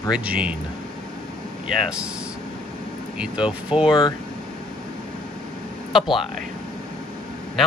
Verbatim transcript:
Bridging. Yes. Etho four. Apply.